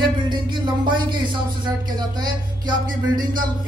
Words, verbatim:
ये बिल्डिंग की लंबाई के हिसाब से सेट किया जाता है कि आपकी बिल्डिंग का